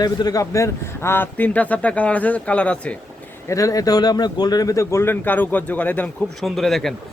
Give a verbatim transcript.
এর ভিতরে আপনার তিনটা চারটা কালার আছে কালার আছে এটা এটা হলো আপনার গোল্ডেনের ভিতরে গোল্ডেন কারুকার্য করা, দেখেন খুব সুন্দর, দেখেন